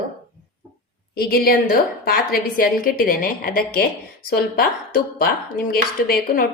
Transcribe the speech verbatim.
ಈಗ ಇಲ್ಲಿ ಒಂದು ಪಾತ್ರೆ ಬಿಸಿ ಆಗಲಿಕ್ಕೆ ಇಟ್ಟಿದ್ದೇನೆ. ಅದಕ್ಕೆ ಸ್ವಲ್ಪ ತುಪ್ಪ ನಿಮ್ಗೆ ಎಷ್ಟು ಬೇಕು ನೋಡಿ